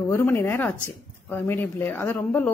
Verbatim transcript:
ஒரு மணி நேரம் ஆச்சு மீடியம் ஃப்ளேம். அது ரொம்ப லோ